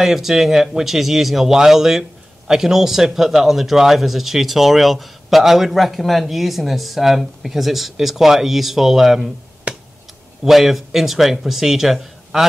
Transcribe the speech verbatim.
way of doing it, which is using a while loop. I can also put that on the drive as a tutorial, but I would recommend using this um, because it's, it's quite a useful um, way of integrating procedure.